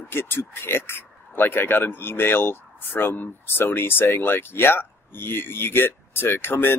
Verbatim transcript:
get to pick. Like, I got an email from Sony saying, like, yeah, you, you get to come in